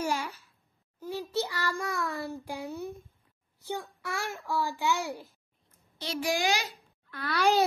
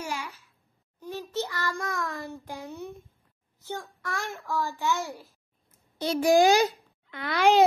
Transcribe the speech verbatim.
நித்தி ஆமாந்தன் ஆண் ஓதல். இது ஆயிரத்தி